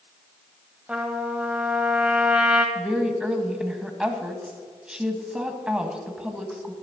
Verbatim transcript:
Very early in her efforts, she had sought out the public schools.